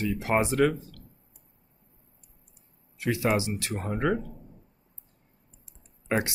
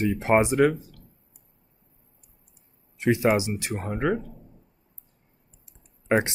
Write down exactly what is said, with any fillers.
be positive three thousand two hundred. X